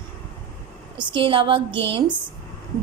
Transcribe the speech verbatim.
उसके अलावा गेम्स,